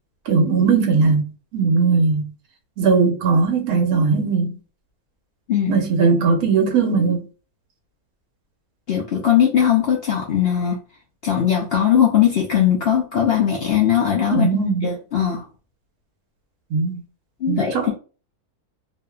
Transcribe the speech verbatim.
Kiểu bố mình phải là một người giàu có hay tài giỏi hay gì, Ừ. mà chỉ cần có tình yêu thương mà được. Kiểu kiểu con nít nó không có chọn ờ, chọn giàu có đúng không, con nít chỉ cần có có ba mẹ nó ở đó và Đúng rồi. được. Ờ, Ừ. vậy thì Chọn